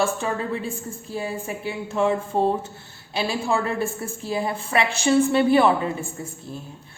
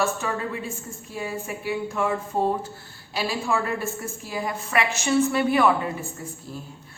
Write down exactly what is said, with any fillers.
First order भी discuss किया है, second, third, fourth, nth order discuss किया है, फ्रैक्शंस में भी ऑर्डर डिस्कस किए हैं.